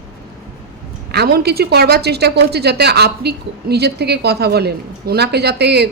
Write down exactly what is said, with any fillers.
এমন কিছু করবার চেষ্টা করছে যাতে আপনি নিজের থেকে কথা বলেন, ওনাকে যাতে